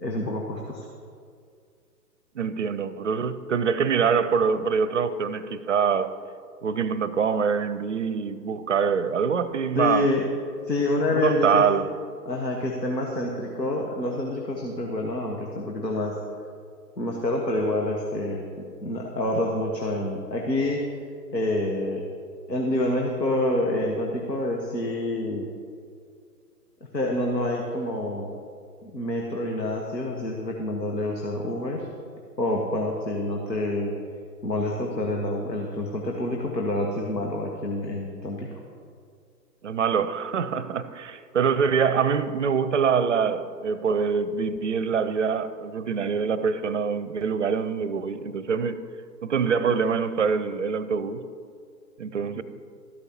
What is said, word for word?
es un poco costoso. Entiendo. Entonces tendría que mirar por, por ahí otras opciones, quizás Booking punto com, Airbnb, buscar algo así más sí, sí, una total. Ajá, que esté más céntrico. Lo céntrico siempre es bueno, aunque esté un poquito más, más caro, pero igual es que ahorras mucho. En, aquí, eh, en, digo, en México, en México, eh, sí, o sea, no, no hay como metro ni nada así, así es recomendable usar Uber, o bueno, si no te molesta usar el, el transporte público, pero la verdad sí es malo aquí en, en Tampico. Es malo. Pero sería, a mí me gusta la, la eh, poder vivir la vida rutinaria de la persona, del lugar donde voy. Entonces me, no tendría problema en usar el, el autobús. Entonces